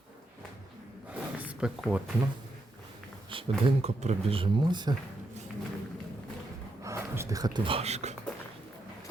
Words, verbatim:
спекотно. Швиденько пробіжимося. Вдихати важко.